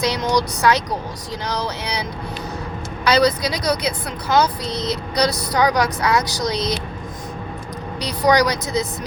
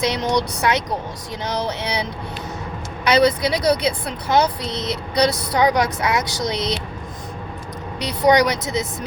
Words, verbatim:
same old cycles, you know. And I was gonna go get some coffee, go to Starbucks actually, before I went to this